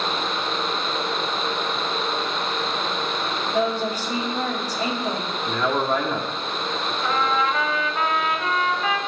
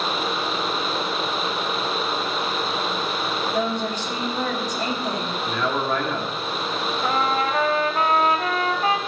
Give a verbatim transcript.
Those are sweetie words, ain't they? Now we're right up.